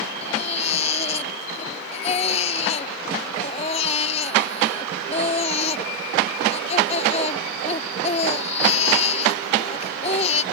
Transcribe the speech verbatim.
(no speech)